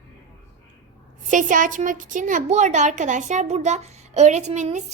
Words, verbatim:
Sesi açmak için. Ha, bu arada arkadaşlar burada öğretmeniniz